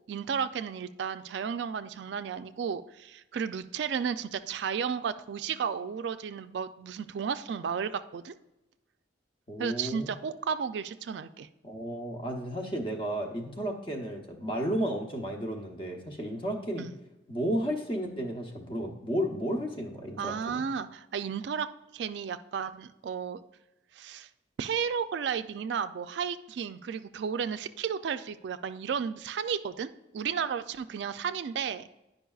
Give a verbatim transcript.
인터라켄은 일단 자연경관이 장난이 아니고, 그리고 루체르는 진짜 자연과 도시가 어우러지는 뭐 무슨 동화 속 마을 같거든? 그래서 오, 진짜 꼭 가보길 추천할게. 어, 아, 근데 사실 내가 인터라켄을 진짜 말로만 엄청 많이 들었는데, 사실 인터라켄이 응. 뭐 할 수 있는 데인지 사실 잘 모르고, 뭘, 뭘 할 수 있는 거야, 인터라켄은? 아, 아, 인터라켄이 약간, 어, 패러글라이딩이나 뭐 하이킹, 그리고 겨울에는 스키도 탈 수 있고 약간 이런 산이거든? 우리나라로 치면 그냥 산인데,